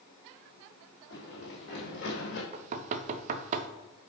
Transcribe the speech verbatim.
(no speech)